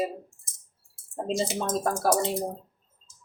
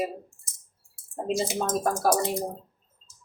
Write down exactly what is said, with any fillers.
Sabi na sa mga ipangkaunay mo.